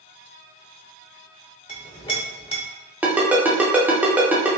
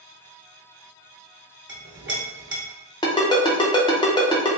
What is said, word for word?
(no speech)